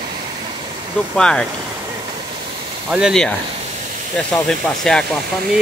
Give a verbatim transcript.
do parque. Olha ali, ó. O pessoal vem passear com a família.